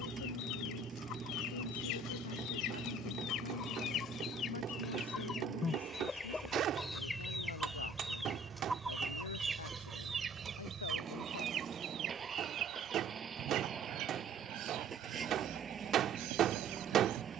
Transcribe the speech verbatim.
Hmm. Depending on the job. For years past, I felt I was always doing something, but I never felt fulfilled.